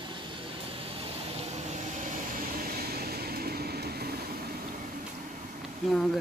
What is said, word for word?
Mga